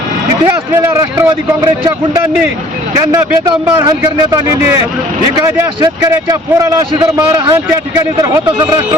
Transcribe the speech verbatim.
तिथे असलेल्या राष्ट्रवादी काँग्रेसच्या गुंडांनी त्यांना बेदम मारहाण करण्यात आलेली आहे। एखाद्या शेतकऱ्याच्या पोराला अशी जर मारहाण त्या ठिकाणी जर होत असेल राष्ट्र